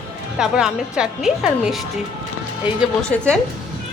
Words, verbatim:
তারপর আমের চাটনি আর মিষ্টি। এই যে বসেছেন